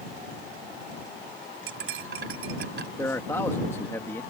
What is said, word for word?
There are thousands who have the